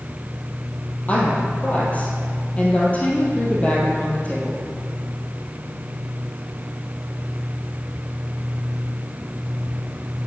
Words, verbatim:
I have the price. And D'Artagnan threw the bag upon the table.